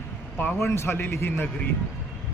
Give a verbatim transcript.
पावन झालेली ही नगरी